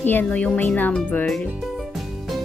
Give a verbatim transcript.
Yan o, yung may number.